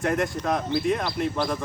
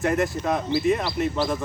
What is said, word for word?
চাহিদা সেটা মিটিয়ে আপনি বাজার